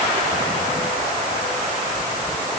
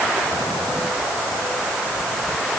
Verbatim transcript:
(no speech)